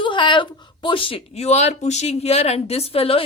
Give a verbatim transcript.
you have pushed it. You are pushing here and this fellow